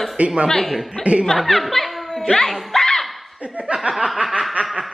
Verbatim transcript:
Eat my booger. Eat my booger. Drake, stop!